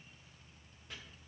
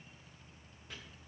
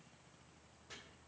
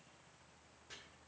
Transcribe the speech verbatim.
(no speech)